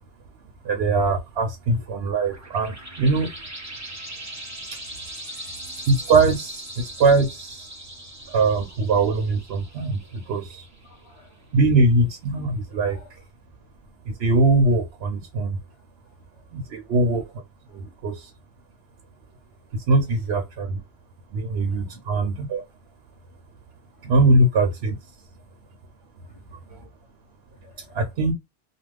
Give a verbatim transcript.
that they are asking from life. And you know, it's quite it's quite um, overwhelming sometimes because being a youth now is like it's a whole work on its own. It's a whole work on its own because it's not easy actually being a youth. And uh, when we look at it, I think